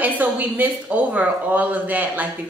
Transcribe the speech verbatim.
And so we missed over all of that, like the